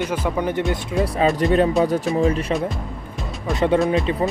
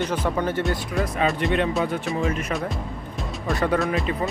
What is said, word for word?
দুশো ছাপ্পান্ন GB storage, আট জিবি র্যাম পাওয়া যাচ্ছে মোবাইলটির সাথে। অসাধারণ একটি ফোন।